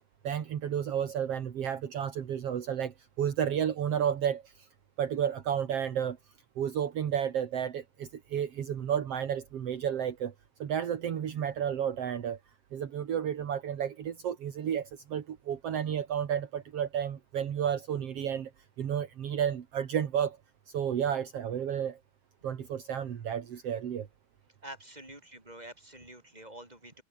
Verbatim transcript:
bank introduce ourselves, and we have to chance to introduce ourselves, like who is the real owner of that particular account, and uh, who is opening that uh, that is is not minor, it's major, like uh, so that's the thing which matter a lot. And uh, is the beauty of digital marketing, like it is so easily accessible to open any account at a particular time when you are so needy and you know need an urgent work. So yeah, it's available twenty four seven, as you say earlier. Absolutely, bro. Absolutely. All the way to